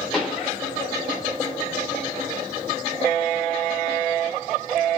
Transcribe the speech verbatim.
(no speech)